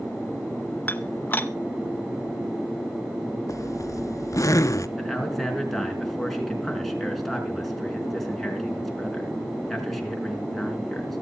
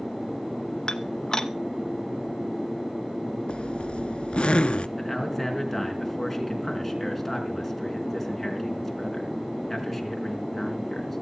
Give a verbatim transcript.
But Alexandra died before she could punish Aristobulus for his disinheriting his brother, after she had reigned nine years.